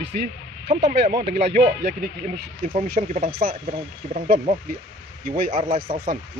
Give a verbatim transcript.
isi kam tam e mo dengila yo ya kini information ki batang sa ki batang ki batang don mo di di way ar lai sausan